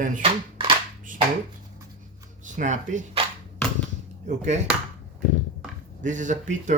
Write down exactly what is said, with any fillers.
Tension, smooth, snappy. Okay, this is a Peter